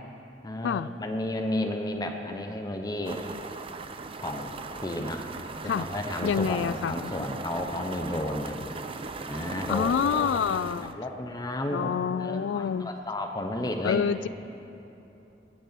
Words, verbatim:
อ่ามันมีมันมีมันมีแบบอันนี้เทคโนโลยีของจีนนะค่ะยังไงอะคะส่วนเขาเขามีโดรนอ๋อรดน้ำตรวจสอบผลผลิตเลย